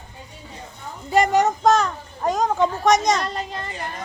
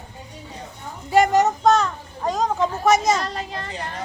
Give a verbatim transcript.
Hindi, meron pa. Ayun, kamukha niya.